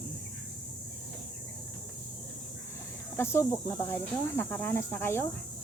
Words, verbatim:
Nakasubok na ba kayo nito? Nakaranas na kayo?